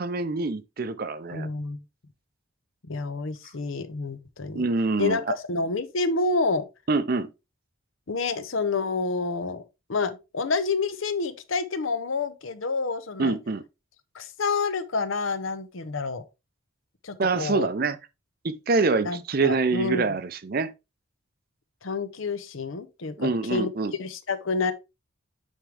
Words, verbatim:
ために行ってるからね。うん、いや、美味しい、本当に。うん、で、なんかそのお店も、うんうん、ね、その、まあ、同じ店に行きたいっても思うけど、その、うんうん、たくさんあるから、なんて言うんだろう。ちょっとこう。あ、そうだね。一回では行ききれないぐらいあるしね。探求心というか、研究したくな